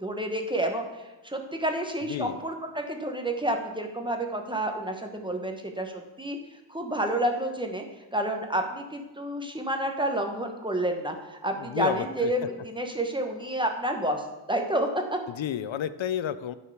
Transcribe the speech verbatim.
ধরে রেখে এবং সত্যিকারের সেই জি। সম্পর্কটাকে ধরে রেখে আপনি যেরকমভাবে কথা উনার সাথে বলবেন সেটা সত্যিই খুব ভালো লাগলো জেনে। কারণ আপনি কিন্তু সীমানাটা লঙ্ঘন করলেন না। আপনি জি, জানেন যে অবশ্যই। দিনের শেষে উনি আপনার বস, তাই তো? জি, অনেকটাই এরকম।